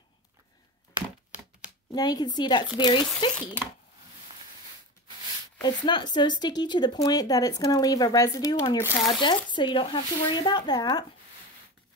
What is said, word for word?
Now you can see that's very sticky. It's not so sticky to the point that it's going to leave a residue on your project, so you don't have to worry about that.